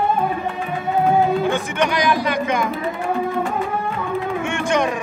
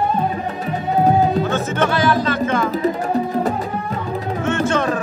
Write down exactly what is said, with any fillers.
wala Sido Khayal naka Luchor